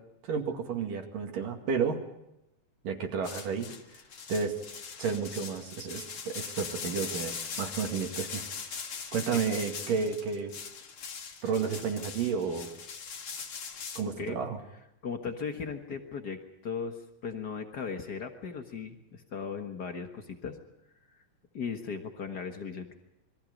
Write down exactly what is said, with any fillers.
ser un poco familiar con el tema, pero ya que trabajas ahí, debes ser mucho más experto que yo, tener más conocimientos. Cuéntame qué, qué roles extrañas allí o cómo es tu Que trabajo. como tal soy gerente de proyectos, pues no de cabecera, pero sí he estado en varias cositas y estoy enfocado en el área de servicio al cliente.